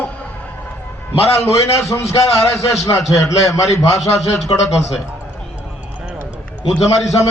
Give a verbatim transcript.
મારા લોહીના સંસ્કાર આરએસએસ ના છે એટલે મારી ભાષા છે જ કડક હશે. હું તમારી સામે